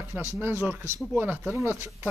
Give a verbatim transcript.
makinasının en zor kısmı bu anahtarın